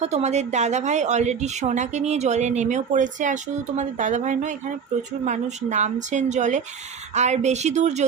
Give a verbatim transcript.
তো তোমাদের দাদাভাই অলরেডি সোনাকে নিয়ে জলে নেমেও পড়েছে। আর শুধু তোমাদের দাদাভাই নয়, এখানে প্রচুর মানুষ নামছেন জলে। আর বেশি দূর